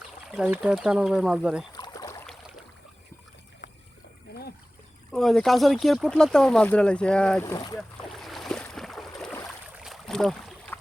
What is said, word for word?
গাড়িটা টানোর ভাই মাছ ধরে ওই যে কাছরে কি পুটলাতে আমার মাছ ধরে লাগছে দাও